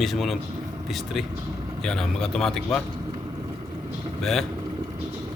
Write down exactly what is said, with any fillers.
mismo ng pastry. Yan ah, mag-automatic ba? Be?